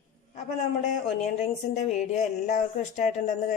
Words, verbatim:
അപ്പോൾ നമ്മുടെ onion റിങ്സിന്റെ video എല്ലാവർക്കും ഇഷ്ടമായിട്ടുണ്ടെന്ന്